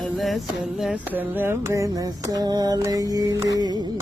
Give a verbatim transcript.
செல்ல செல்ல செல்ல வென சாலையிலே